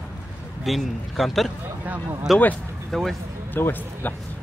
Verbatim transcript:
din Canter? Da, mă. The West. The West. The West, da.